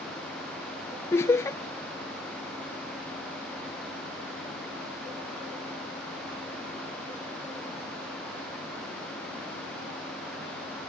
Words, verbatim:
(no speech)